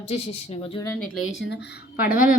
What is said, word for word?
చేసేసిన చూడండి ఇట్లా వేసిందా. పడవలు